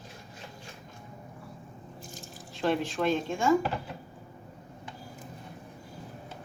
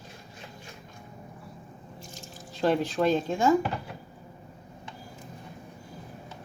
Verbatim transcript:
شويه بشويه كده.